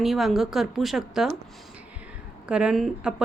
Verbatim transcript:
आणि वांगं करपू शकतं, कारण आपण